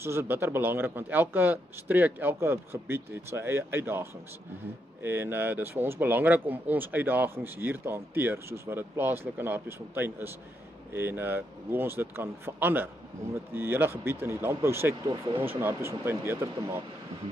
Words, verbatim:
Soos dit bitter belangrik, want elke streek, elke gebied het sy eie uitdagings. Mm-hmm. En uh, dis vir ons belangrik om ons uitdagings hier te hanteer, soos wat dit plaaslik in Hartbeesfontein is, en uh, hoe ons dit kan verander, om dit die hele gebied in die landbousektor vir ons in Hartbeesfontein beter te maak. Mm-hmm.